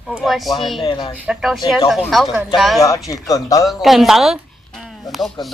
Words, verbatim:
我是个周小cần tấu cần tớ cần tớ cần tớ cần tớ